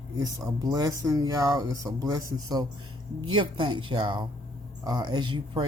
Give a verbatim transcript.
It's a blessing, y'all. It's a blessing. So give thanks, y'all, uh, as you pray.